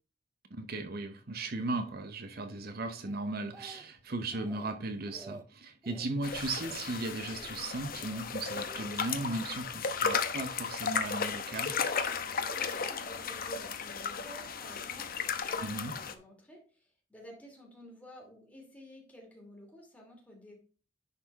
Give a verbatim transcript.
OK, oui, je suis humain, quoi, je vais faire des erreurs, c'est normal. Il faut que je me rappelle de ça et dis-moi, tu sais s'il y a des gestes simples qui montrent qu'on s'adapte bien, même si on trouve pas forcément la main locale? Mmh mh. sur l'entrée, d'adapter son ton de voix ou essayer quelques mots locaux, ça montre des